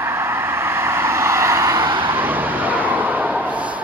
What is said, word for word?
(no speech)